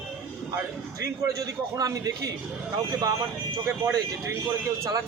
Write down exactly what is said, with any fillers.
আর drink করে যদি কখনো আমি দেখি কাউকে বা আমার চোখে পড়ে যে ড্রিঙ্ক করে কেউ চালাচ্ছে